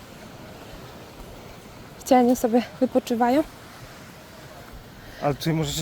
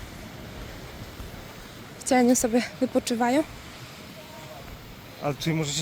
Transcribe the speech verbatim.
Cienie sobie wypoczywają. Ale czy możecie